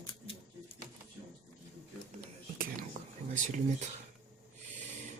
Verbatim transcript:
Ok, donc on va essayer de le mettre